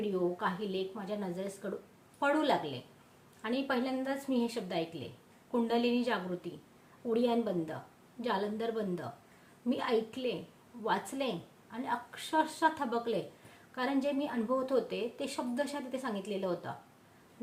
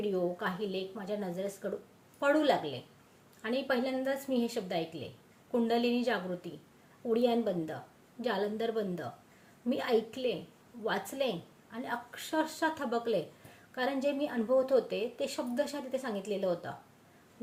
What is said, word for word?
Video काही लेख माझ्या नजरेस पडू लागले आणि पहिल्यांदाच मी हे शब्द ऐकले. कुंडलिनी जागृती, उडियान बंद, जालंधर बंद. मी ऐकले, वाचले आणि अक्षरशः थबकले, कारण जे मी अनुभवत होते ते शब्दशः तिथे सांगितलेलं होतं.